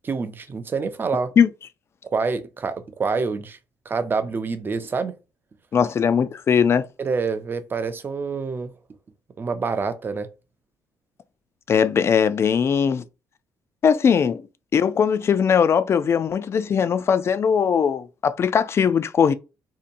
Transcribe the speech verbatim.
Qt, não sei nem falar. Qt. Quai- Ca- Quailed, K W I D, sabe? Nossa, ele é muito feio, né? Ele é, é- parece um, uma barata, né? É, be- é bem. É assim, eu quando estive na Europa, eu via muito desse Renault fazendo aplicativo de corrida.